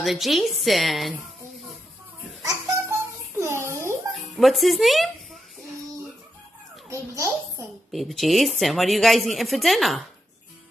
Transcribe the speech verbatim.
The Jason. What's his name? What's his name? Baby Jason. Baby Jason. What are you guys eating for dinner?